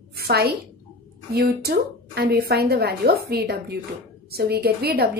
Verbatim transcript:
phi u two and we find the value of V W two. So we get V W